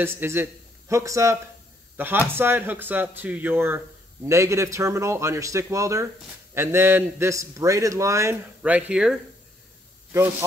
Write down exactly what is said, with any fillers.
is, is it hooks up, the hot side hooks up to your negative terminal on your stick welder, and then this braided line right here goes